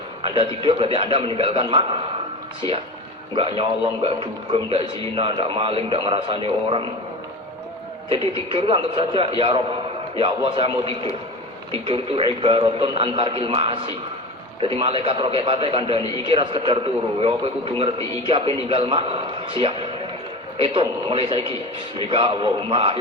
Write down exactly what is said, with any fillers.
Anda tidur berarti Anda meninggalkan maksiat. Enggak nyolong, enggak dugem, enggak zina, enggak maling, enggak ngerasani orang. Jadi tidur itu anggap saja, ya Rob, ya Allah saya mau tidur. Tidur itu ibaratun antarkil ma'asi. Jadi malaikat roketnya kandani, iki ras sekedar turu, ya apa kudu ngerti, iki apa ninggal maksiat. Hitung mulai saiki. Bismika Allahumma